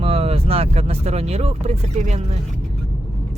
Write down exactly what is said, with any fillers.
Знак односторонній рух, в принципі, він